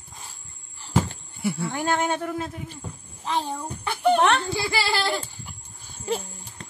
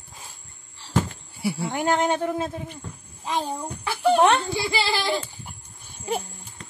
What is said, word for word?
Okay na, okay na. Turog na, turog na. Ayaw. Ba?